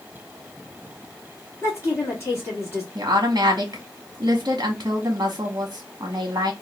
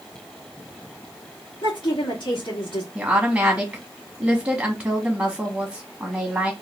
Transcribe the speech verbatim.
Let's give him a taste of his dis- The automatic lifted until the muzzle was on a light